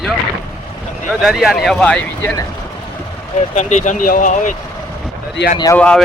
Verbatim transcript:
જો દરિયાની હવા આવી છે ને ઠંડી ઠંડી હવા આવે દરિયાની હવા આવે